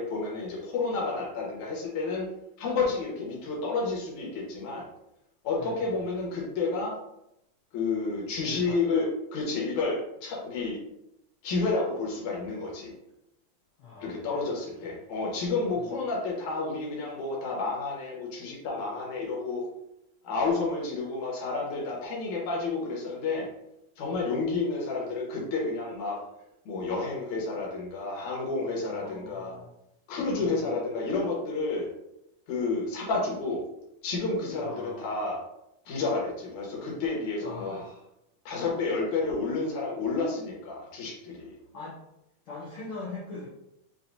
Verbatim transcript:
보면은 이제 코로나가 났다든가 했을 때는 한 번씩 이렇게 밑으로 떨어질 수도 있겠지만 어떻게 보면은 그때가 그 주식을 그렇지 이걸 참 이 기회라고 볼 수가 있는 거지. 이렇게 떨어졌을 때. 어 지금 뭐 코로나 때 다 우리 그냥 뭐 다 망하네, 뭐 주식 다 망하네 이러고 아우성을 지르고 막 사람들 다 패닉에 빠지고 그랬었는데 정말 용기 있는 사람들은 그때 그냥 막 뭐 여행 회사라든가 항공 회사라든가 크루즈 회사라든가 이런 것들을 그 사가지고 지금 그 사람들은 다 부자가 됐지. 벌써 그때에 비해서 뭐 다섯 배, 열 배를 오른 사람 올랐으니까 주식들이. 아 나도 생각은 했거든.